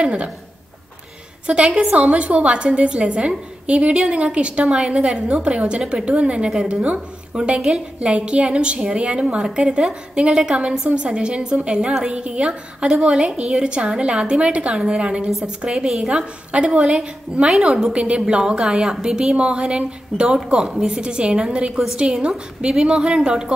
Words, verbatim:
So thank you so much for watching this lesson. This video നിങ്ങൾക്ക് ഇഷ്ടമായെന്ന് കരുതുന്നു, പ്രയോജനപ്പെട്ടു എന്ന് തന്നെ കരുതുന്നു. ഉണ്ടെങ്കിൽ ലൈക്ക് ചെയ്യാനും ഷെയർ ചെയ്യാനും മറക്കരുത്. നിങ്ങളുടെ കമന്റ്സും സജഷൻസും എല്ലാം അറിയിക്കുക. അതുപോലെ ഈ ഒരു ചാനൽ ആദ്യമായിട്ട് കാണുന്നവരാണെങ്കിൽ സബ്സ്ക്രൈബ് ചെയ്യുക. അതുപോലെ my നോട്ട്ബുക്കിന്റെ ബ്ലോഗായ BB Mohanan dot com visit ചെയ്യണമെന്ന് റിക്വസ്റ്റ് ചെയ്യുന്നു. ബിബി മോഹനൻ ഡോട്ട് കോം